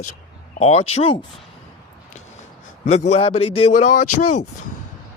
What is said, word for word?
R-Truth. Look what happened they did with R-Truth.